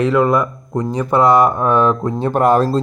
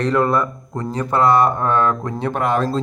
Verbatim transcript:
യിലുള്ള കുഞ്ഞു പ്രാ കുഞ്ഞു പ്രാവിൻ കുഞ്ഞ്